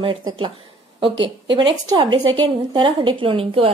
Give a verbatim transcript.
எடுத்துக்கலாம். ஓகே, இப்போ நெக்ஸ்ட் அப்படியே செகண்ட் தெராபெட்டிக் குளோனிங்க்கு